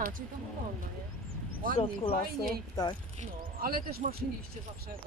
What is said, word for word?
Czy to wygląda, nie? Ładnie, fajnie. Tak. No, ale też maszyniście zawsze